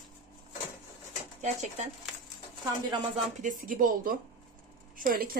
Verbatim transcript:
Gerçekten tam bir Ramazan pidesi gibi oldu. Şöyle